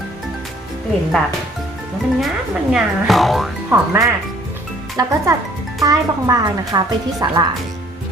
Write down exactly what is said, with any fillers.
กลิ่นแบบแล้วมันงามันงาหอมมากแล้วก็จัดป้ายบางๆนะคะไปที่สาหร่าย